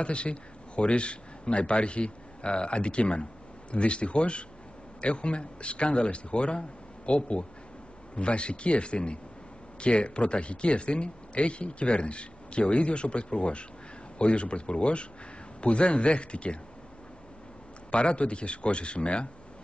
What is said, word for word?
κατάθεση χωρίς να υπάρχει α, αντικείμενο. Δυστυχώς έχουμε σκάνδαλα στη χώρα όπου βασική ευθύνη και πρωταρχική ευθύνη έχει η κυβέρνηση και ο ίδιος ο Πρωθυπουργός. Ο ίδιος ο Πρωθυπουργός που δεν δέχτηκε, παρά το ότι είχε σηκώσει σημαία,